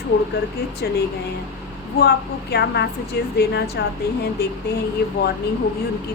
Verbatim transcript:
छोड़ करके चले गए हैं। वो आपको क्या मैसेजेस देना चाहते हैं, देखते हैं। ये वार्निंग होगी उनकी